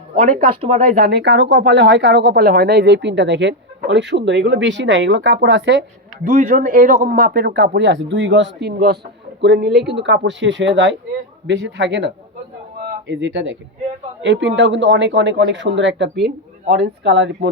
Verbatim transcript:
অনেক কাস্টমাররাই জানে, কারো কপালে হয় কারো কপালে হয় না। এই যে পিনটা দেখেন অনেক সুন্দর, এগুলো বেশি নাই, এগুলো কাপড় আছে দুইজন এইরকম মাপের কাপড়ই আছে, দুই গজ তিন গজ করে নিলেই কিন্তু কাপড় শেষ হয়ে যায়, বেশি থাকে না। এই যেটা দেখেন এই পিনটাও কিন্তু অনেক অনেক অনেক সুন্দর একটা পিন, অরেঞ্জ কালার